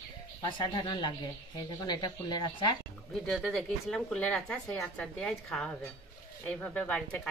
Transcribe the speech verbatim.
অসাধারণ লাগে। এই দেখুন এটা কুলের আচার, ভিডিওতে দেখিয়েছিলাম কুলের আচার, সেই আচার দিয়ে আজ খাওয়া হবে। এইভাবে বাড়িতে